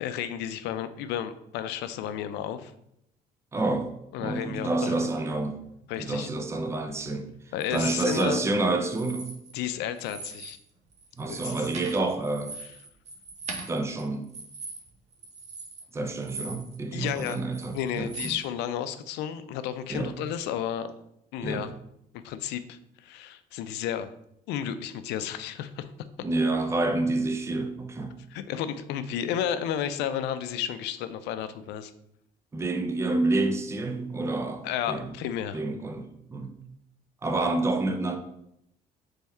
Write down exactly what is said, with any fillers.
äh, regen die sich bei mein, über meine Schwester bei mir immer auf. Oh, Und dann reden und du wir auch darfst dir das dann anhören. Du darfst dir richtig. das dann reinziehen. Weil Deine Es ist Schwester ist immer, jünger als du? die ist älter als ich. Ach so, aber die lebt auch äh, dann schon selbstständig, oder? Lebt die Ja, noch bei deinen ja. Nee, Eltern? nee, Ja. die ist schon lange ausgezogen, hat auch ein Kind Ja. und alles, aber Ja. ja, im Prinzip sind die sehr unglücklich mit dir. sag ich. Ja, reiben die sich viel. Okay. Und, und wie immer, immer wenn ich da bin, haben die sich schon gestritten auf eine Art und Weise. Wegen ihrem Lebensstil oder Ja, wegen, primär. wegen und, hm. Aber haben doch miteinander